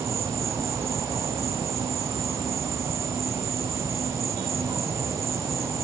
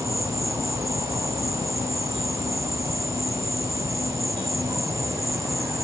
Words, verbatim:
(no speech)